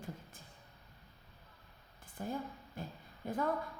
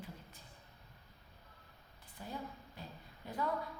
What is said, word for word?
되겠지. 됐어요? 네. 그래서